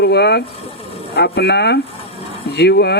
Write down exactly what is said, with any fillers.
पूर्वक अपना जीवन